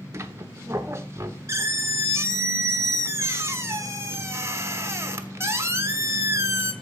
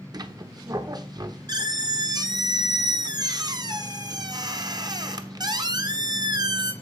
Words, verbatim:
(no speech)